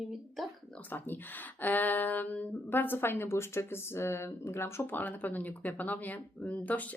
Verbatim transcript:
tak, ostatni. Ehm, bardzo fajny błyszczyk z Glam Shopu, ale na pewno nie kupię ponownie. Dość